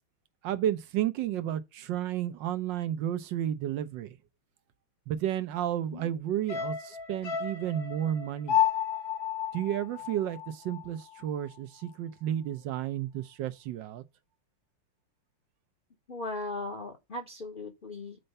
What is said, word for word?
I've been thinking about trying online grocery delivery, but then I'll I worry I'll spend even more money. Do you ever feel like the simplest chores are secretly designed to stress you out? Well, absolutely.